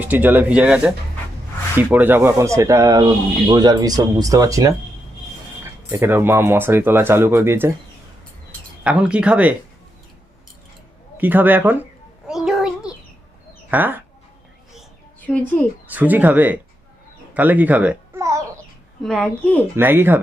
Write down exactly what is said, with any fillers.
বৃষ্টির জলে ভিজে গেছে, কি পরে যাব এখন সেটা বোঝার বিষয় বুঝতে পারছি না। এখানে মা মশারি তোলা চালু করে দিয়েছে। এখন কি খাবে, কি খাবে এখন? হ্যাঁ সুজি, সুজি খাবে। তাহলে কি খাবে? ম্যাগি, ম্যাগি খাবে।